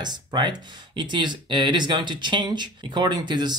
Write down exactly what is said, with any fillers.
right? It is uh, it is going to change according to the